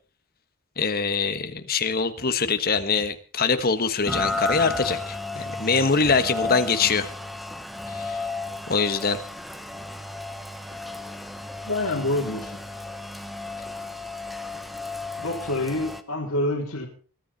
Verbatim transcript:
Ee, şey olduğu sürece, hani talep olduğu sürece Ankara'ya artacak. Yani memur illaki buradan geçiyor. O yüzden. Aynen doğru diyorsun. Doktorayı Ankara'da bitirip